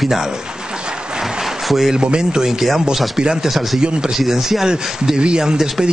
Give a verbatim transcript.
final. Fue el momento en que ambos aspirantes al sillón presidencial debían despedirse.